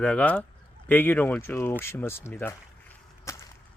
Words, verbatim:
여기다가 배기룡을 쭉 심었습니다.